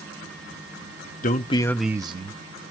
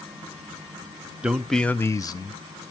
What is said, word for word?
Don't be uneasy.